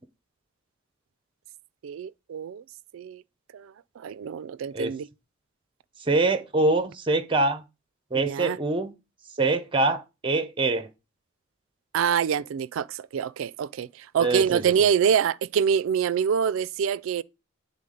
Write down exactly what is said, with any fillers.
C O C K. Ay, no, no te entendí. C O C K S U C K E R. Ah, ya entendí. Cocksucker. Ok, ok. Ok, sí, no sí, tenía sí. idea. Es que mi, mi amigo decía que